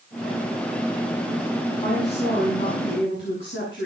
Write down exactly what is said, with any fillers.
I am sorry not to be able to accept your